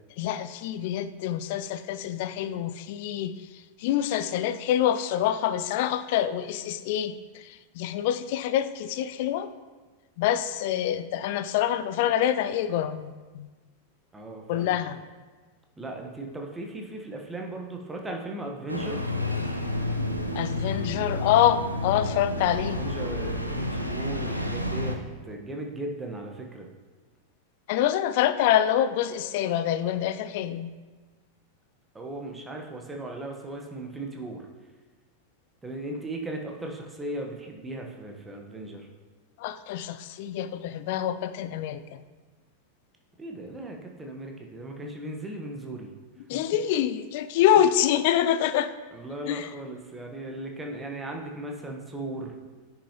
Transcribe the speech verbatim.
لأ، في بجد مسلسل كاسل ده حلو، وفي في مسلسلات حلوة بصراحة، بس أنا أكتر وإس إس إيه يعني بُصّي في حاجات كتير حلوة، بس ت أنا بصراحة اللي باتفرّج عليها تحقيق إجرام، اه فاهمك. كلّها. لا انت طب في في في في الافلام برضو اتفرجت على فيلم ادفنشر؟ Avenger آه، آه اتفرّجت عليه. ادفنشر تيكتس تو جو والحاجات ديت جامد جدا على فكرة. أنا بُصّي أنا اتفرّجت على اللي هو الجزء السابع تقريبًا ده آخر حاجة. هو مش عارف هو سابع ولا لا، بس هو اسمه انفينيتي وور. طب انت ايه كانت اكتر شخصية بتحبيها في في ادفنجر؟ أكتر شخصية كنت باحبها هو كابتن أمريكا. ايه ده؟ لا كابتن امريكا دي ده ما كانش بينزل لي من زوري. ليه؟ ده كيوتي لا لا خالص، يعني اللي كان يعني عندك مثلا ثور.